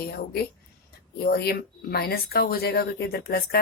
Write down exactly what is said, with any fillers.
आओगे, और ये माइनस का हो जाएगा क्योंकि इधर प्लस का